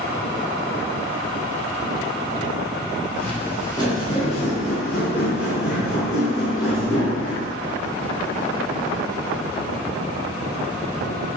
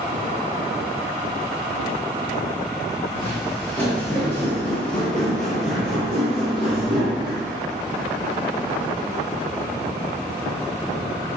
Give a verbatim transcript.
(no speech)